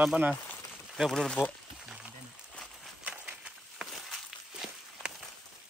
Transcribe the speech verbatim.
Apa na? Kaya pulur po.